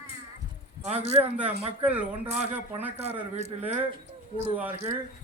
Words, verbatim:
ஆகவே அந்த மக்கள் ஒன்றாக பணக்காரர் வீட்டிலே கூடுவார்கள்.